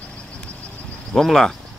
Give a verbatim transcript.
Vamos lá.